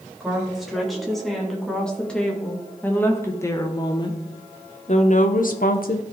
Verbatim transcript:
Garth stretched his hand across the table and left it there a moment. Though no responsive